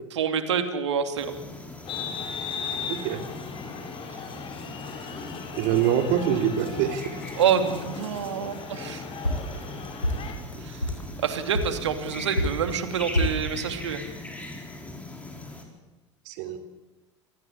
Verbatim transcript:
Pour Meta et pour Instagram. Ok. Je viens de me rendre compte que je l'ai pas fait. Oh non. Ah, fais gaffe parce qu'en plus de ça, il peut même choper dans tes messages privés. C'est